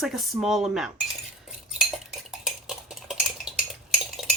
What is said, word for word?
like a small amount.